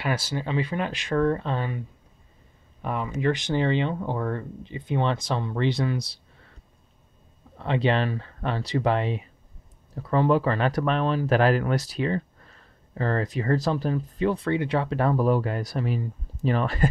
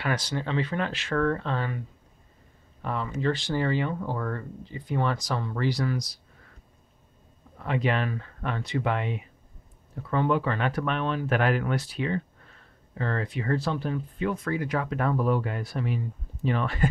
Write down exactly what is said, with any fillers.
kind of, I mean, if you're not sure on um, your scenario, or if you want some reasons, again, uh, to buy a Chromebook or not to buy one that I didn't list here, or if you heard something, feel free to drop it down below, guys. I mean, you know,